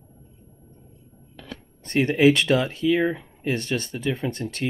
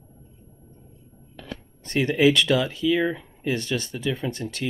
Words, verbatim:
See, the h dot here is just the difference in T